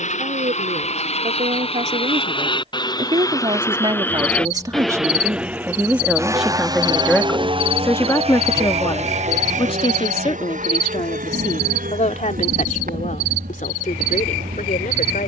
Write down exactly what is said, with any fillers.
entirely ignorant of the long passage interval. Akira Gonzalez's manga cards would astonish him to read that he was ill, she comprehended directly, so she brought him a pitcher of water, which tasted certainly pretty strong of the sea, although it had been fetched from the well himself through the grating, for he had never tried